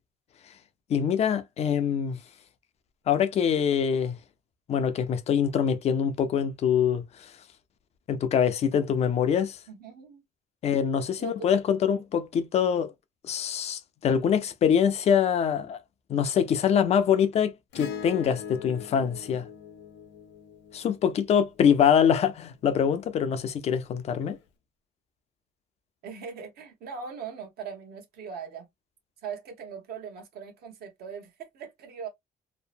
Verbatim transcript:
Y mira, em, ahora que, bueno, que me estoy intrometiendo un poco en tu, en tu cabecita, en tus memorias, Ujú. eh, no sé si me puedes contar un poquito s- de alguna experiencia, no sé, quizás la más bonita que tengas de tu infancia. Es un poquito privada la, la pregunta, pero no sé si quieres contarme. No, no, no, para mí no es privada ya. Sabes que tengo problemas con el concepto de, de privado.